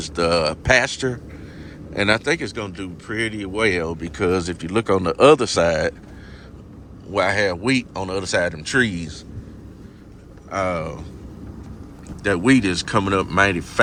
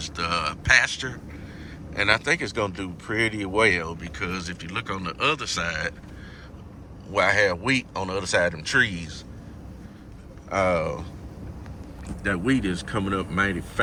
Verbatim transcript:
the pasture, and I think it's gonna do pretty well, because if you look on the other side where I have wheat on the other side of them trees, uh that wheat is coming up mighty fast.